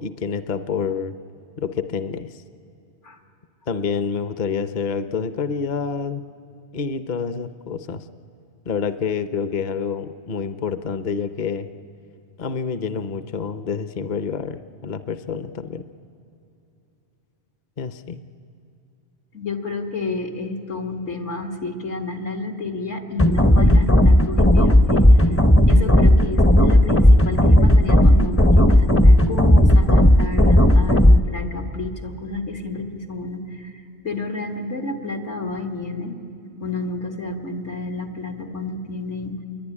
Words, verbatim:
y quién está por lo que tenés. También me gustaría hacer actos de caridad y todas esas cosas. La verdad que creo que es algo muy importante, ya que a mí me llena mucho desde siempre ayudar a las personas también. Y así. Yo creo que es todo un tema, si es que ganas la lotería y no pagas nada tu dinero. Eso creo que es lo principal que le pasaría a todo el mundo, que empieza a comprar cosas, gastar, gastar, comprar caprichos, cosas que siempre quiso uno. Pero realmente la plata va y viene. Uno nunca se da cuenta de la plata cuando tiene